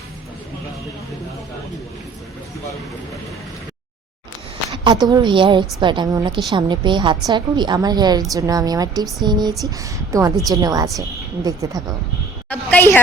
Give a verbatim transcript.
এত বড় hair expert আমি ওনাকে সামনে পেয়ে হাতছাড়া করি। আমার হেয়ারের জন্য আমি আমার টিপস নিয়ে নিয়েছি, তোমাদের জন্যও আছে, দেখতে থাকো।